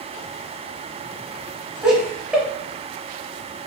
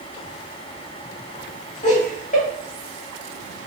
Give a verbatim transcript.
(no speech)